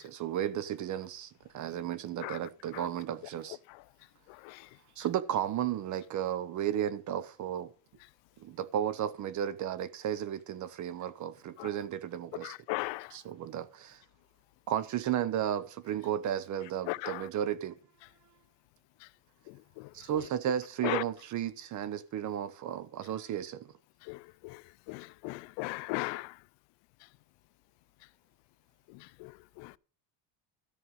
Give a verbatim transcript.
So where the citizens, as I mentioned, that elect the government officials. So the common like uh, variant of uh, the powers of majority are exercised within the framework of representative democracy. So but the constitution and the Supreme Court as well, the with the majority, so such as freedom of speech and freedom of uh, association.